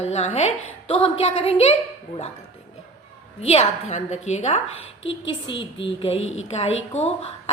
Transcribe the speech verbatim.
निकलना है तो हम क्या करेंगे, गुणा कर देंगे। ये आप ध्यान रखिएगा कि किसी दी गई इकाई को